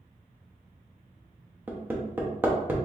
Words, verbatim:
(no speech)